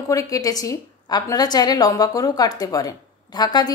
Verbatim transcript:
করে কেটেছি, আপনারা চাইলে লম্বা করেও কাটতে পারেন। ঢাকা দিয়ে